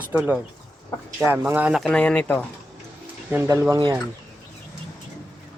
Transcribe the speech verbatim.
Tulog. Yan, mga anak na yan ito. Yung dalawang yan.